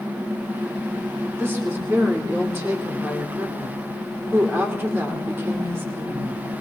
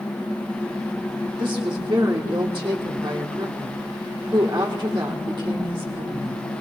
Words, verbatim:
This was very ill taken by Agrippa, who after that became his enemy.